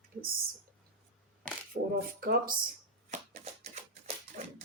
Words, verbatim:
This Four of Cups.